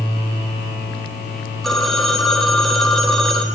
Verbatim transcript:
(no speech)